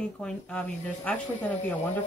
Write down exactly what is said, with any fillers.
Going, I mean, there's actually going to be a wonderful